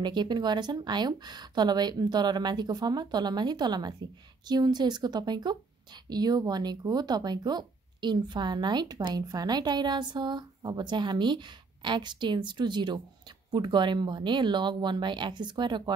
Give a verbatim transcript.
हामीले केही पनि गरेका छौं आयौं तल तल र माथिको फर्ममा तल माथि तल माथि के हुन्छ यसको तपाईको यो भनेको तपाईको इन्फानाइट बाइ इन्फानाइट आइराछ अब चाहिँ हामी x tends to zero put गर्यौं भने log one by x square raw